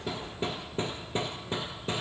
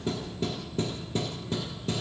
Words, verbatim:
(no speech)